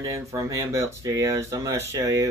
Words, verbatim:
In from Handbuilt Studios, I'm going to show you